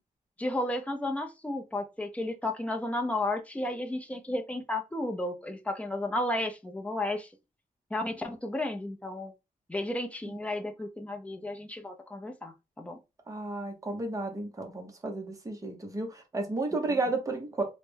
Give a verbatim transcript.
de rolês na Zona Sul. Pode ser que eles toquem na Zona Norte e aí a gente tenha que repensar tudo. Ou eles toquem na Zona Leste, na Zona Oeste. Realmente é muito grande, então vê direitinho e aí depois você me avisa e a gente volta a conversar, tá bom? Ai, combinado então. Vamos fazer desse jeito, viu? Mas muito obrigada por enquanto.